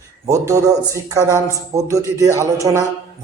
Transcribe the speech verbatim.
বৌদ্ধ শিক্ষাদান পদ্ধতিতে আলোচনা